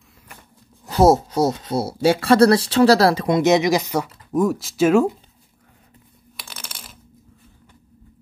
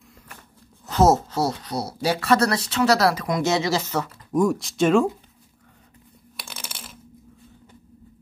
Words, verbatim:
후후후. 내 카드는 시청자들한테 공개해주겠어. 우, 진짜로?